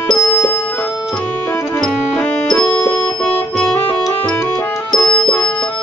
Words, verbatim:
(no speech)